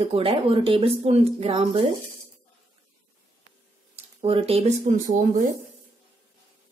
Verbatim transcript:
கூட ஒரு table spoon கிராம்பு, ஒரு டேபிள் ஸ்பூன் சோம்பு,